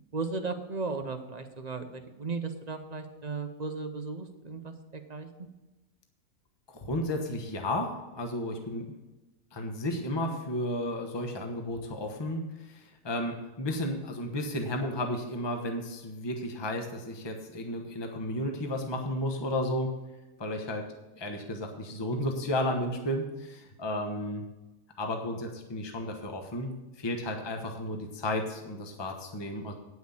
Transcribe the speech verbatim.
Kurse dafür oder vielleicht sogar über die Uni, dass du da vielleicht, äh, Kurse besuchst, irgendwas dergleichen? Grundsätzlich ja. Also, ich bin an sich immer für solche Angebote offen. Ähm, 'n bisschen also 'n bisschen Hemmung habe ich immer, wenn's wirklich heißt, dass ich jetzt irgend 'ne in der Community was machen muss oder so, weil ich halt ehrlich gesagt nicht so 'n sozialer Mensch bin. Ähm, aber grundsätzlich bin ich schon dafür offen. Fehlt halt einfach nur die Zeit, um das wahrzunehmen.